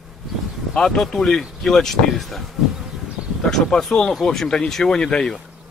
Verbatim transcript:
а то тули кило четыреста. Так что подсолнух, в общем-то, ничего не дает.